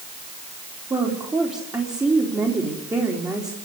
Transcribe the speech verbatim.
Well, of course, I see you've mended it very nicely.